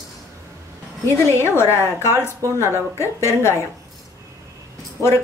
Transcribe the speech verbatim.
இதுலயே ஒரு கால் ஸ்பூன் அளவுக்கு பெருங்காயம், ஒரு